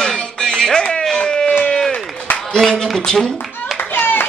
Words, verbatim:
Hey. Number two.